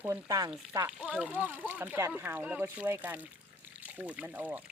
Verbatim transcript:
คนต่างสะผมกำจัดเห่าแล้วก็ช่วยกันขูดมันออก